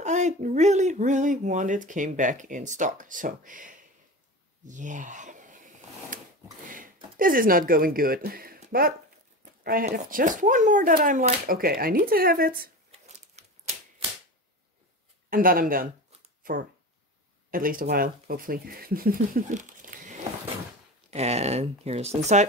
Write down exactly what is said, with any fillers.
I really, really wanted came back in stock. So, yeah. This is not going good. But I have just one more that I'm like, okay, I need to have it. And then I'm done. For at least a while, hopefully. And here's inside.